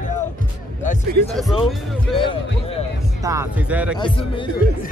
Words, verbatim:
É isso, bro. Tá, vocês eram aqui.